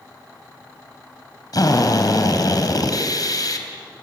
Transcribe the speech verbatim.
(no speech)